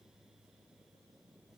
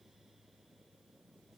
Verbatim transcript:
(no speech)